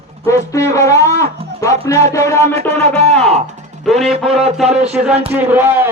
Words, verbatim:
कुस्ती बघा, बापल्या तेवढ्या मिटू नका. दोन्ही पोरं चालू सीझनची